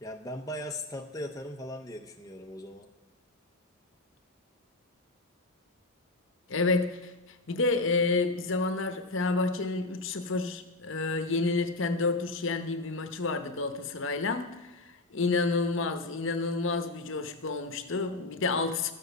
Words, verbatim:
Ya ben bayağı statta yatarım falan diye düşünüyorum o zaman. Evet. Bir de e, bir zamanlar Fenerbahçe'nin üç sıfır e, yenilirken dört üç yendiği bir maçı vardı Galatasaray'la. İnanılmaz, inanılmaz bir coşku olmuştu. Bir de altı